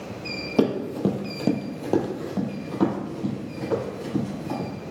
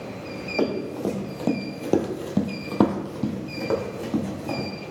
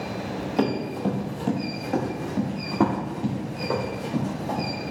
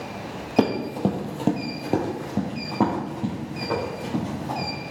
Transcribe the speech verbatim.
(no speech)